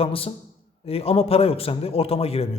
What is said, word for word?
mısın? E, ama para yok sende. Ortama giremiyorsun.